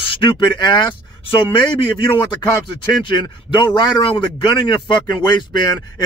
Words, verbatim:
stupid ass. So maybe if you don't want the cops' attention, don't ride around with a gun in your fucking waistband and